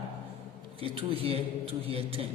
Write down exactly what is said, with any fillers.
Okay, two here, two here, ten.